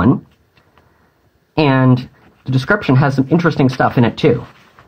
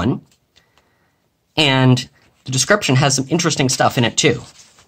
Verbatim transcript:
And the description has some interesting stuff in it too.